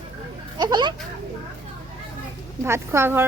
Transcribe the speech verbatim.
এইফালে ভাত খোৱা ঘৰ